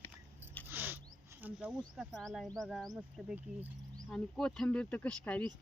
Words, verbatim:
आमचा ऊस कसा आलाय बघा मस्तपैकी. आणि कोथिंबीर तर कशी काय दिसते